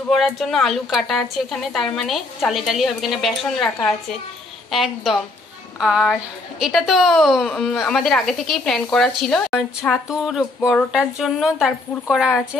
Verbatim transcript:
বড়ার জন্য আলু কাটা আছে এখানে, তার মানে চালে ডালি হবে, এখানে বেসন রাখা আছে একদম। আর এটা তো আমাদের আগে থেকেই প্ল্যান করা ছিল। ছাতুর পরোটার জন্য তার পুর করা আছে,